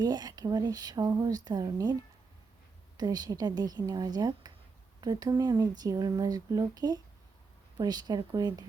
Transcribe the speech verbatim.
একেবারে সহজ ধরনের। তো সেটা দেখে নেওয়া যাক। প্রথমে আমি জিওল মাছগুলোকে পরিষ্কার করে